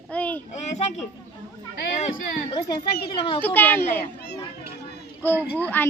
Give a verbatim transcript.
ए सांग की रोशन सांग की तिला मला कोबू आणलाय कोबू आणि